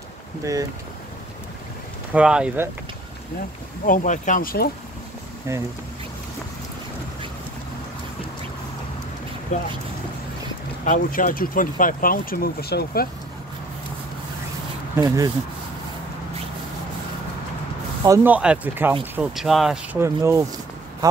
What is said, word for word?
The private. Yeah, owned by council. Yeah. But I would charge you twenty-five pounds to move a sofa. Oh, not every council tries to remove